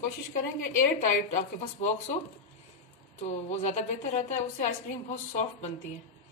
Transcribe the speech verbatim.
कोशिश करें कि एयर टाइट आपके पास बॉक्स हो तो वो ज्यादा बेहतर रहता है, उससे आइसक्रीम बहुत सॉफ्ट बनती है।